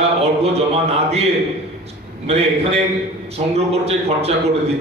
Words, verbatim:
অর্ঘ জমা না দিয়ে মানে এখানে সংগ্রহ করছে, খরচা করে দিচ্ছে।